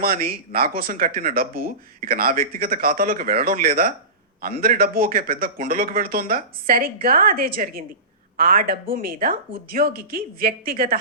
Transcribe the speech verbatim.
అని నా కోసం కట్టిన డబ్బు ఇక నా వ్యక్తిగత ఖాతాలోకి వెళ్ళడం లేదా? అందరి డబ్బు ఒకే పెద్ద కుండలోకి వెళుతోందా? సరిగ్గా అదే జరిగింది. ఆ డబ్బు మీద ఉద్యోగికి వ్యక్తిగత